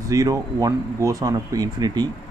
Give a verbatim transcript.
zero one goes on up to infinity.